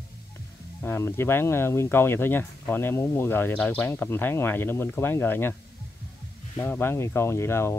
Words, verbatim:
À, mình chỉ bán uh, nguyên con vậy thôi nha. Còn anh em muốn mua gời thì đợi khoảng tầm tháng ngoài vậy nữa mình có bán gời nha. Đó, bán nguyên con vậy là